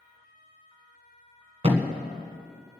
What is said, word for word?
(no speech)